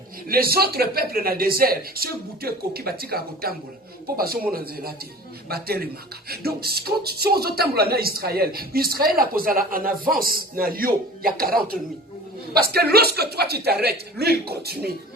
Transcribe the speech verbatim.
Les autres peuples dans le désert, ceux goûter koki batika kotambola, pour pas son monde zelati, batelemaka. Donc quand si on zotambola na Israël, Israël a posé en avance na yo, il y a quarante nuits. Parce que lorsque toi tu t'arrêtes, lui il continue.